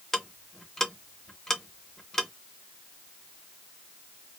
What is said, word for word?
(no speech)